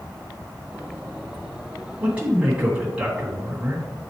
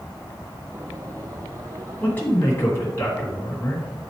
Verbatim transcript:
What do you make of it, Doctor Warmer?